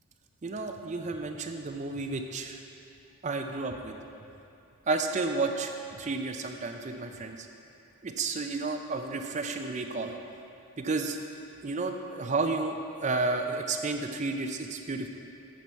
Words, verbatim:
You know, you have mentioned the movie which I grew up with. I still watch Three Idiots sometimes with my friends. It's uh, you know a refreshing recall because you know how you uh, explain the Three Idiots. It's beautiful.